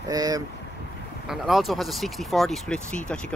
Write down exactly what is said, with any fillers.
Um, and it also has a sixty forty split seat that you can